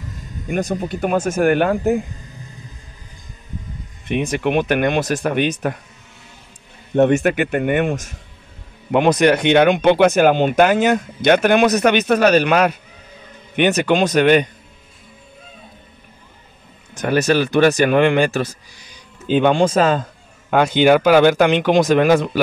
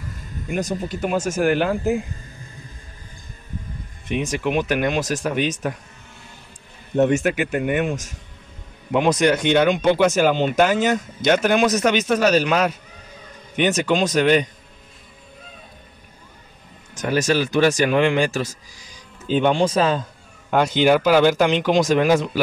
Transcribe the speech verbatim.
irnos un poquito más hacia adelante. Fíjense cómo tenemos esta vista. La vista que tenemos. Vamos a girar un poco hacia la montaña. Ya tenemos esta vista, es la del mar. Fíjense cómo se ve. Sale esa altura hacia nueve metros. Y vamos a, a girar para ver también cómo se ven las, las